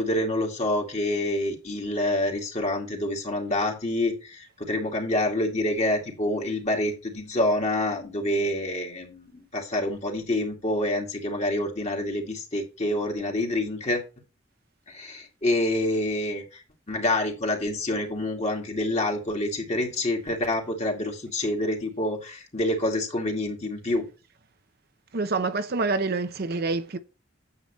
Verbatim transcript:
Vedere, non lo so, che il ristorante dove sono andati potremmo cambiarlo e dire che è tipo il baretto di zona dove mm, passare un po' di tempo e anziché magari ordinare delle bistecche, ordina dei drink e magari con la tensione comunque anche dell'alcol, eccetera, eccetera, potrebbero succedere tipo delle cose sconvenienti in più. Lo so, ma questo magari lo inserirei più